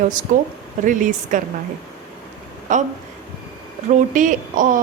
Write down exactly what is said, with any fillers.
उसको रिलीज़ करना है। अब रोटी और